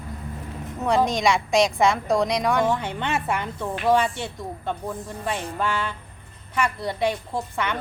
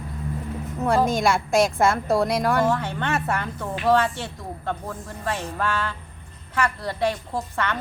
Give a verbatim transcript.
งวดนี้ล่ะแตกสามตัวแน่นอนขอให้มาสามตัวเพราะว่าเจ๊ตู่กับบนเพิ่นไว้ว่าถ้าเกิดได้ครบสาม